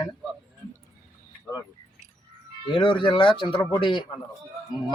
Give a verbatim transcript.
ఏలూరు జిల్లా చింతలపూడి